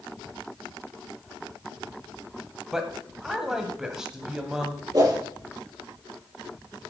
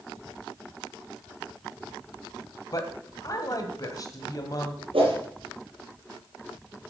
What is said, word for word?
But I like best to be among